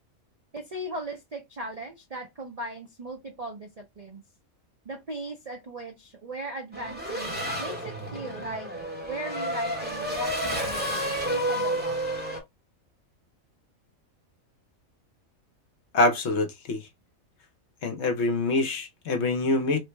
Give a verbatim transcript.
It's a holistic challenge that combines multiple disciplines. The pace at which we're advancing makes it feel like we're rewriting what we are capable of. Absolutely. And every mish, every new mi-